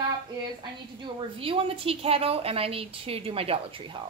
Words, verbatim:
Is I need to do a review on the tea kettle and I need to do my Dollar Tree haul.